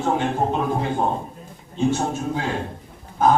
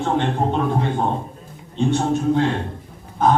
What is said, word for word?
네트워크를 통해서 인천 중구에